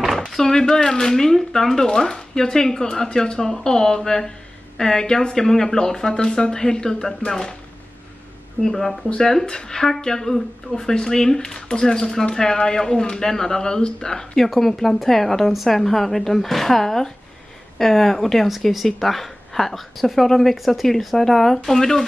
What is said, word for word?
Så om vi börjar med myntan då. Jag tänker att jag tar av eh, ganska många blad för att den ser inte helt ut att må hundra procent. Hackar upp och fryser in. Och sen så planterar jag om denna där ute. Jag kommer plantera den sen här i den här. Eh, och den ska ju sitta här. Så får den växa till sig där. Om vi då